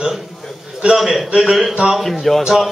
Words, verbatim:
그 다음에 너희들 다음 자